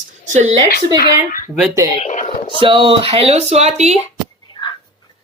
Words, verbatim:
So let's begin with it. So hello Swati.